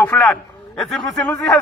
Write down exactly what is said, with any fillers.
flag. It's